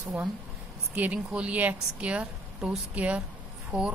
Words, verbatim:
so one. Squaring खोलिए x square, two square, four